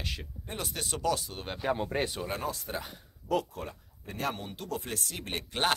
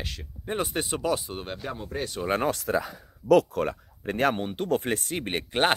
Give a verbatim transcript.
Nello stesso posto dove abbiamo preso la nostra boccola prendiamo un tubo flessibile classico